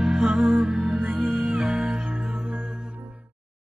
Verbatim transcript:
Only